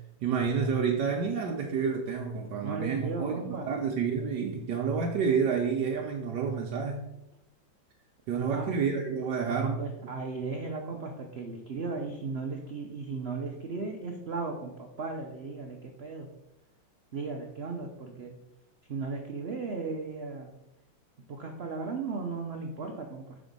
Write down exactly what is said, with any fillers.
Imagínense, ahorita ni ganas de escribirle tengo, compa. Más bien, Ay, hoy, más compa. tarde, si viene y yo no le voy a escribir ahí, ella me ignoró los mensajes. Yo no le voy a Ah, escribir, ahí lo voy a no, dejar. pues ahí déjela, compa, hasta que le escriba. Y si no le escribe, y si no le escribe, es clavo, compa. Pálale, dígale qué pedo. Dígale qué onda, porque si no le escribe, ella, en pocas palabras, no, no, no le importa, compa.